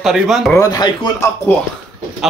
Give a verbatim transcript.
تقريبا الرد حيكون اقوى